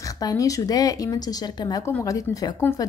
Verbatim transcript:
تخطانيش ودائما تنشارك معكم وغادي تنفعكم في